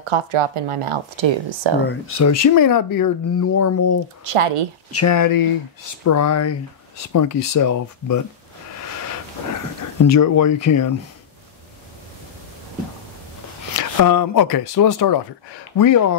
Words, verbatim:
cough drop in my mouth too. So right. So she may not be her normal chatty, chatty, spry, spunky self, but enjoy it while you can. Um, okay, so let's start off here. We are